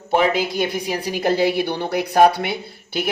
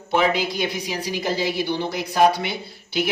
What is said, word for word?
Per day की efficiency निकल जाएगी दोनों का एक साथ में, ठीक है।